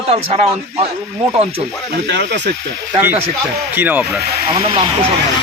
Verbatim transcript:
তাল সারা মোট অঞ্চল তেরোটা সেক্টর তেরোটা সেক্টর। কি নাম আপনার? আমার নাম রামপ্রসাদ।